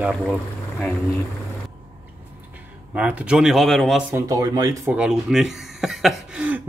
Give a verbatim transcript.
Ennyi. Hát Johnny haverom azt mondta, hogy ma itt fog aludni.